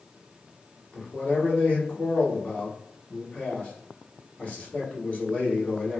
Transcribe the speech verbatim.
But whatever they had quarreled about in the past, I suspect it was a lady, though I never